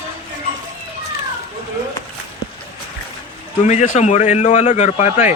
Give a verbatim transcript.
तुम्ही जे समोर येल्लो वालं घर पाहताय